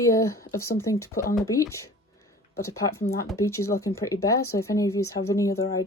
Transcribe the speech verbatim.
of something to put on the beach, but apart from that the beach is looking pretty bare, so if any of you have any other ideas